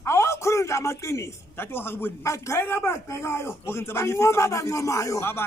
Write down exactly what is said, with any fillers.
Awukhuluma amaqiniso. That was when. Bagxeka bagxekayo. Ngoba bangomayo.